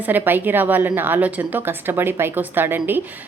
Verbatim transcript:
సరే పైకి రావాలన్న ఆలోచనతో కష్టపడి పైకి వస్తాడండి.